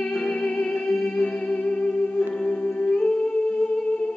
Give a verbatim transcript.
(no speech)